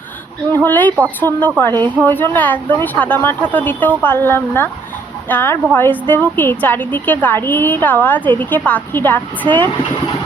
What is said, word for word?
হলেই পছন্দ করে, ওই জন্য একদমই সাদা মাঠা তো দিতেও পারলাম না। আর ভয়েস দেবো কি, চারিদিকে গাড়ির আওয়াজ, এদিকে পাখি ডাকছে।